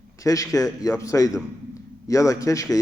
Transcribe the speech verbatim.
keşke yapsaydım ya da keşke